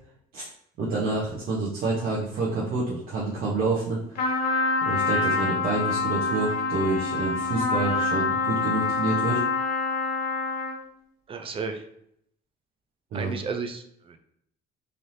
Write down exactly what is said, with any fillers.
Und danach ist man so zwei Tage voll kaputt und kann kaum laufen. Und ich denke, dass meine Beinmuskulatur durch ähm, Fußball schon gut genug trainiert wird. Ja, safe. Ja. Eigentlich, also ich